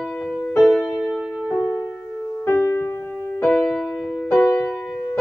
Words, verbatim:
(no speech)